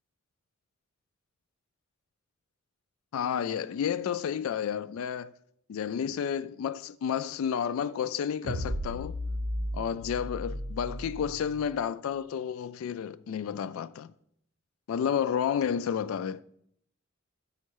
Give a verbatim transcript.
हाँ यार, ये तो सही कहा यार। मैं जेमिनी से मत मस्त नॉर्मल क्वेश्चन ही कर सकता हूँ, और जब बल्कि क्वेश्चन में डालता हूँ तो वो फिर नहीं बता पाता, मतलब रॉन्ग आंसर बता दे।